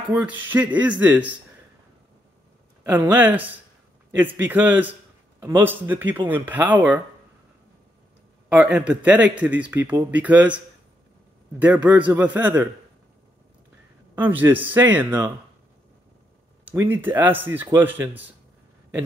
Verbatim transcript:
backwards shit is this? Unless it's because most of the people in power are empathetic to these people because they're birds of a feather. I'm just saying though. We need to ask these questions.